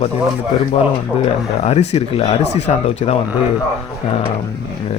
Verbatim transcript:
பார்த்திங்கன்னா பெரும்பாலும் வந்து அந்த அரிசி இருக்குல்ல, அரிசி சார்ந்த வச்சு தான் வந்து